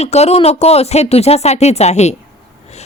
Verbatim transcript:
करू नकोस, हे तुझ्यासाठीच आहे.